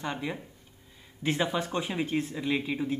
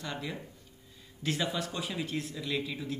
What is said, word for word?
are there. This is the first question which is related to the